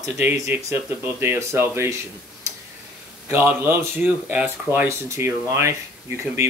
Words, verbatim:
Today is the acceptable day of salvation. God loves you. Ask Christ into your life. You can be